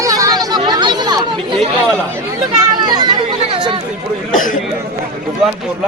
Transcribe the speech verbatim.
మీకు ఏం కావాలా ఇప్పుడు ఇల్లు